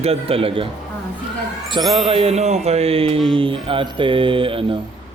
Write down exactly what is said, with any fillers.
God talaga. Ah, si God. Tsaka kay ano, kay ate, ano,